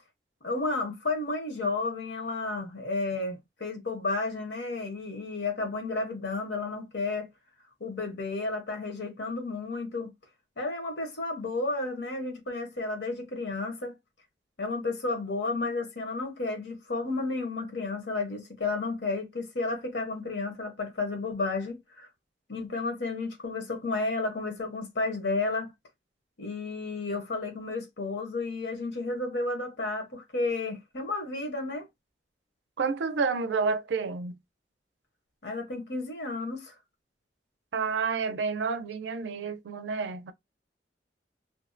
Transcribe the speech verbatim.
Uma, foi mãe jovem, ela é, fez bobagem, né? E, e acabou engravidando. Ela não quer o bebê, ela está rejeitando muito. Ela é uma pessoa boa, né? A gente conhece ela desde criança. É uma pessoa boa, mas assim, ela não quer de forma nenhuma criança. Ela disse que ela não quer, e que se ela ficar com a criança, ela pode fazer bobagem. Então, assim, a gente conversou com ela, conversou com os pais dela. E eu falei com meu esposo e a gente resolveu adotar, porque é uma vida, né? Quantos anos ela tem? Ela tem quinze anos. Ah, é bem novinha mesmo, né?